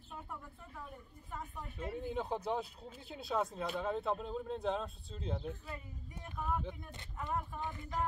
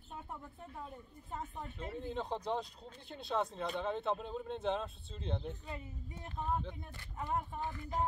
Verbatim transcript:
چهار تا بطه داره این ترانسپورت شورین اینا خود جاش خوب نیست چه نشستین حداقل تابونه بریم بریم زهران شو سوری هنده دی خراب اینه اول خراب اینده